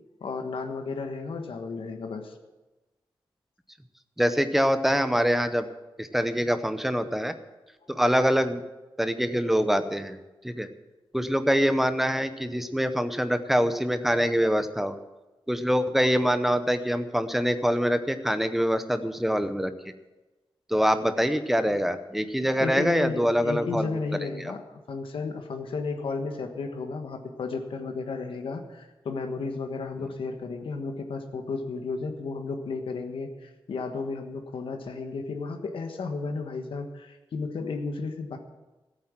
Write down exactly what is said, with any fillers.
और नान वगैरह रहेगा और चावल रहेगा बस। जैसे क्या होता है हमारे यहाँ जब इस तरीके का फंक्शन होता है तो अलग अलग तरीके के लोग आते हैं, ठीक है। कुछ लोग का ये मानना है कि जिसमें फंक्शन रखा है उसी में खाने की व्यवस्था हो। कुछ लोगों का ये मानना होता है कि हम फंक्शन एक हॉल में रखें, खाने की व्यवस्था दूसरे हॉल में रखें। तो आप बताइए क्या रहेगा, एक ही जगह एक ही रहेगा या दो अलग एक अलग ही हॉल जगह बुक नहीं करेंगे रहेगा। आप? फंक्शन फंक्शन एक हॉल में सेपरेट होगा, वहाँ पे प्रोजेक्टर वगैरह रहेगा। तो मेमोरीज वगैरह हम लोग शेयर करेंगे, हम लोग के पास फोटोज वीडियोज है तो वो हम लोग प्ले करेंगे। यादों में हम लोग खोना चाहेंगे। फिर वहाँ पे ऐसा होगा ना भाई साहब कि मतलब एक दूसरे से